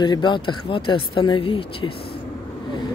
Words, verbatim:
Ребята, хватит, остановитесь.